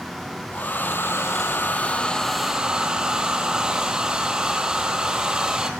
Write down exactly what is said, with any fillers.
(no speech)